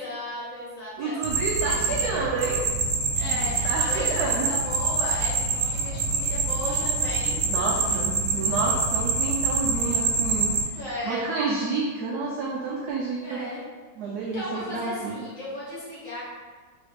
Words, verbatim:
Inclusive, tá chegando, hein? É, tá chegando. Tá boa, é que comida boa também. Nossa, nossa, um quentãozinho assim. É. Uma canjica, nossa, amo tanto canjica. É. Uma delícia. Então, eu vou fazer assim, eu vou desligar.